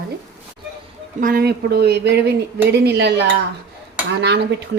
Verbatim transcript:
మనం ఇప్పుడు వేడి వేడి నీళ్ళల్లో నానబెట్టుకున్న